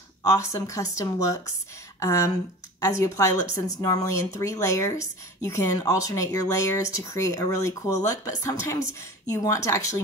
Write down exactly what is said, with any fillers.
awesome custom looks. Um, as you apply lip sense normally in three layers, you can alternate your layers to create a really cool look, but sometimes you want to actually